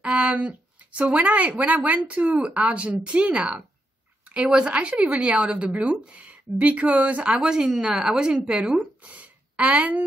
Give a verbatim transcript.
Um, so when I, when I went to Argentina, it was actually really out of the blue because I was in, uh, I was in Peru, and